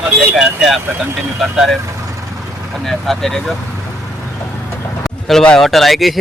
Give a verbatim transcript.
દેખાય હશે આપણે કન્ટિન્યુ કરતા રહેજો અને સાથે રહેજો. ચલો ભાઈ, હોટલ આવી ગઈ છે.